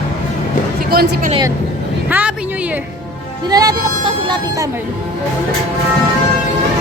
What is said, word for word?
Si Consi pala yan. Happy New Year! Hindi na natin napunta sila, Tita Merl.